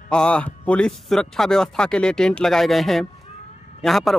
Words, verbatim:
आ, police सुरक्षा व्यवस्था के लिए टेंट लगाए गए हैं यहाँ पर।